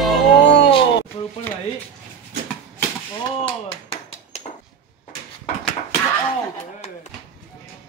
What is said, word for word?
ऊपर ऊपर भाई। ओ